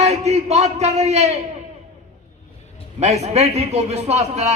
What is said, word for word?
की बात कर रही है। मैं इस बेटी को विश्वास करा